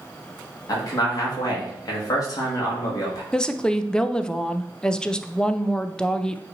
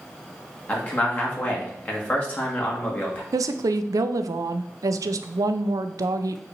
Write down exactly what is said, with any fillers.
and come out halfway. And the first time an automobile... Physically, they'll live on as just one more dog-eat